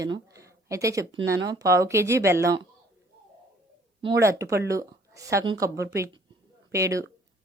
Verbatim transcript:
అయితే చెప్తున్నాను. పావు కేజీ బెల్లం, మూడు అరటిపళ్ళు, సగం కొబ్బరి పేడు,